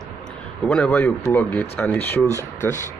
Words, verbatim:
Whenever you plug it and it shows this,